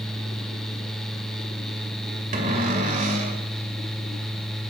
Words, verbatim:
(no speech)